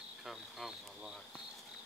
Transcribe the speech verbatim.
Come home alive.